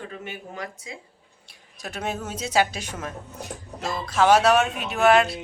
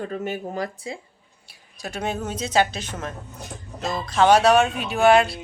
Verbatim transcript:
ছোটো মেয়ে ঘুমাচ্ছে, ছোটো মেয়ে ঘুমিয়েছে চারটের সময়। তো খাওয়া দাওয়ার ভিডিও আর